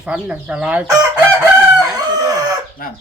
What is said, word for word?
ฝันอย่างกระไรหายไปด้วยนั่น